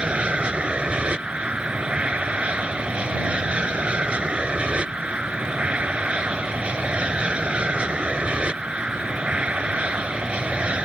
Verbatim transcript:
(no speech)